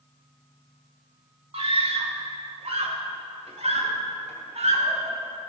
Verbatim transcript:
(no speech)